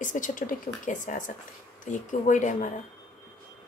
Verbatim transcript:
इसमें छोटे छोटे क्यूब कैसे आ सकते हैं। तो ये क्यूबॉइड है हमारा।